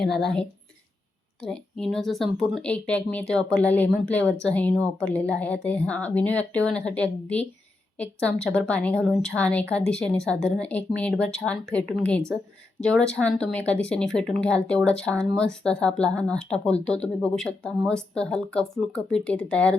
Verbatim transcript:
घेणार आहे. तर इनोचं संपूर्ण एक पॅक मी इथे वापरला, लेमन फ्लेवरचं हे इनो वापरलेलं आहे. आता हा विनो ॲक्टिव्ह होण्यासाठी अगदी एक चमचाभर पाणी घालून छान एका दिशेने साधारण एक मिनिटभर छान फेटून घ्यायचं. जेवढं छान तुम्ही एका दिशेने फेटून घ्याल तेवढं छान मस्त असा आपला हा नाश्ता फुलतो. तुम्ही बघू शकता मस्त हलका फुलका पीठ इथे तयार